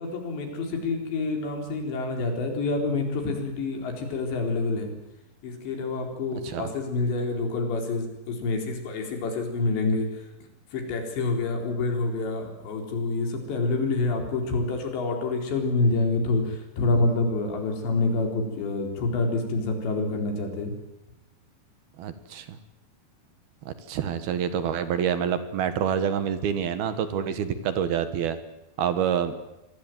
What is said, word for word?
तो वो metro city के नाम से ही जाना जाता है, तो यहाँ पे मेट्रो फैसिलिटी अच्छी तरह से अवेलेबल है। इसके अलावा आपको अच्छा बसेस मिल जाएगा, लोकल बसेस, उसमें एसी एसी बसेस भी मिलेंगे। फिर टैक्सी हो गया, उबेर हो गया, और तो ये सब तो अवेलेबल है। आपको छोटा छोटा ऑटो रिक्शा भी मिल जाएंगे, तो थोड़ा मतलब अगर सामने का कुछ छोटा डिस्टेंस आप ट्रैवल करना चाहते हैं। अच्छा अच्छा है, चलिए तो भाई बढ़िया है। मतलब मेट्रो हर जगह मिलती नहीं है ना, तो थोड़ी सी दिक्कत हो जाती है। अब